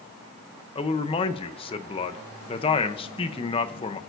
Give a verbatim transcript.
I will remind you, said Blood, that I am speaking not for my...